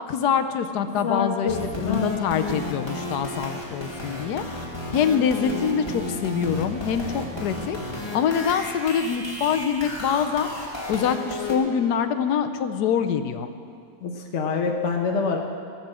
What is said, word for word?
kızartıyorsun. Hatta bazıları işte fırında tercih ediyormuş daha sağlıklı olsun diye. Hem lezzetini de çok seviyorum, hem çok pratik. Ama nedense böyle mutfağa girmek bazen, özellikle şu son günlerde bana çok zor geliyor. Of ya, evet, bende de var.